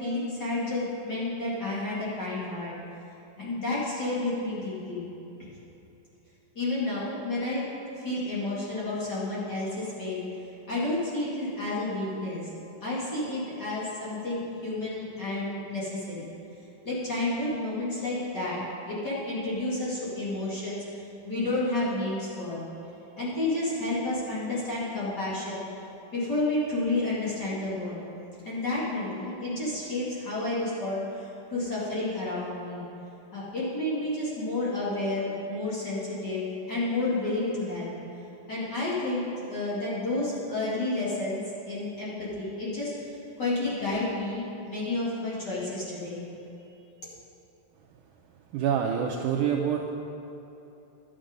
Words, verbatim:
feeling sad just meant that I had a kind heart, and that stayed with me deeply. Even now, when I feel emotional about someone else's pain, I don't see it as a weakness. I see it as something human and necessary. Like childhood moments like that, it can introduce us to emotions we don't have names for. And they just help us understand compassion before we truly understand the world. And that memory, it just shapes how I respond to suffering around me. Uh, it made me just more aware, more sensitive, and more willing to help. And I think uh, that those early lessons in empathy, it just quietly guide me many of my choices today. Yeah, your story about